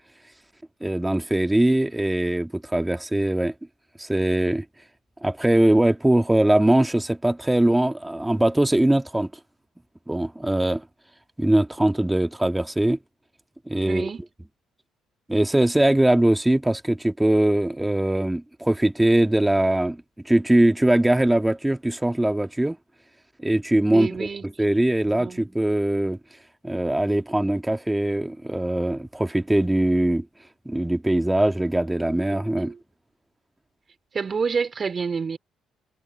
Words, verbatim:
euh, dans le ferry et vous traversez. Ouais. C'est... Après, ouais, pour euh, la Manche, c'est pas très loin. En bateau, c'est une heure trente. Bon, euh, une heure trente de traversée. Et, Oui. et c'est c'est agréable aussi parce que tu peux euh, profiter de la... Tu, tu, tu vas garer la voiture, tu sors de la voiture et tu montes Oui, sur le oui. ferry et là, tu peux euh, aller prendre un café, euh, profiter du, du, du paysage, regarder la mer. Ouais. C'est beau, j'ai très bien aimé.